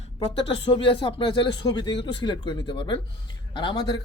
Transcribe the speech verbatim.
প্রত্যেকটা ছবি আছে, আপনারা চাইলে ছবিতে কিন্তু সিলেক্ট করে নিতে পারবেন। আর আমাদের